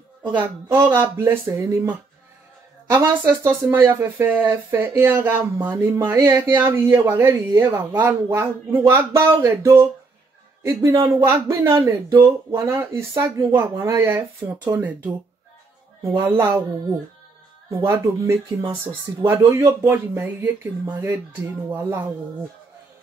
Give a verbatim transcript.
Ora ora bless anima. Ancestors Simaya fe fe fe era manima e ki avi e wa revi e va va wa nu wa gba ore do igbina nu wa gbina ne do wana isagun wa wana ya fonto ne do nu wa la wo nu wa do make him succeed wa do yo body my ye ke ni ma re de nu wa la wo